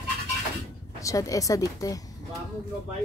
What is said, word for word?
छत ऐसा दिखता है।